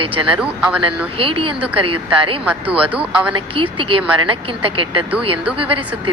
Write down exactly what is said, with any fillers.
ಜನರು ಅವನನ್ನು ಹೇಡಿ ಎಂದು ಕರೆಯುತ್ತಾರೆ ಮತ್ತು ಅದು ಅವನ ಕೀರ್ತಿಗೆ ಮರಣಕ್ಕಿಂತ ಕೆಟ್ಟದ್ದು ಎಂದು ವಿವರಿಸುತ್ತಿದೆ.